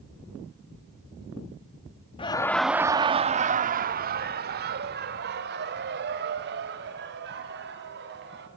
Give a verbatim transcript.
(no speech)